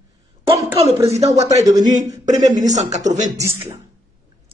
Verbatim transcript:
Comme quand le président Ouattara est devenu premier ministre en quatre-vingt-dix là.